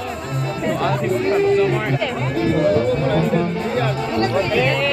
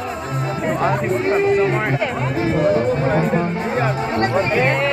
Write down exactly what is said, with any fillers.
somewhere.